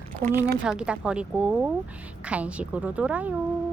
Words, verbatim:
공이는 저기다 버리고 간식으로 놀아요.